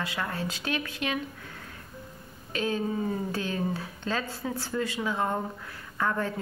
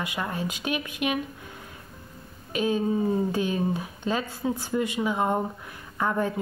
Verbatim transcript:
ein Stäbchen. In den letzten Zwischenraum arbeiten